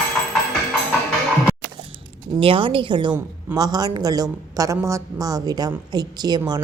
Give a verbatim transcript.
ஞானிகளும் மகான்களும் பரமாத்மாவிடம் ஐக்கியமான